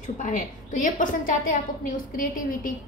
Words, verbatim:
छुपा है। तो ये पर्सन चाहते हैं आप अपनी उस क्रिएटिविटी